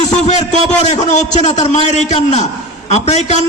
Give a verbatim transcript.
ইউসুফের কবর এখনো হচ্ছে না, তার মায়ের এই কান্না। আপনার এই কান্না